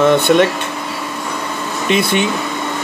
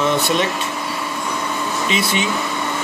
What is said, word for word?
uh, select T C